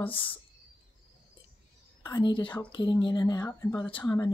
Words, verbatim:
I needed help getting in and out, and by the time I